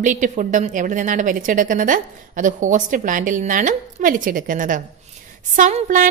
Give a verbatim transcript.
Complete ഫുഡും എവിടെ നിന്നാണ് വലിച്ചെടുക്കുന്നത്? അത് ഹോസ്റ്റ് പ്ലാന്റിൽ നിന്നാണ് വലിച്ചെടുക്കുന്നത്. Some plant